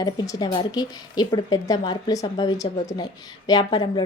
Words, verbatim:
కనిపించిన వారికి ఇప్పుడు పెద్ద మార్పులు సంభవించబోతున్నాయి. వ్యాపారంలో